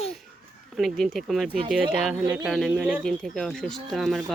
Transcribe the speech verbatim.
অনেক দিন থেকে আমার ভিডিও দেওয়া হয় না, কারণ আমি অনেক দিন থেকে অসুস্থ। আমার